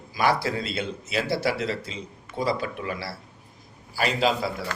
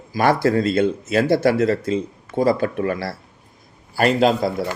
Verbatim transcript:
மார்க்க நெறிகள் எந்த தந்திரத்தில் கூறப்பட்டுள்ளன? ஐந்தாம் தந்திரம்.